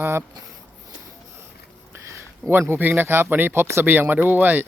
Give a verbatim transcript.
ครับอ้วนภูพิงนะครับวันนี้พบเสบียงมาด้วย